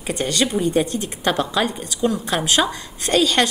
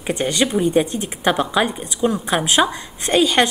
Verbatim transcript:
كتعجب وليداتي ديك الطبقه اللي كتكون مقرمشه في اي حاجه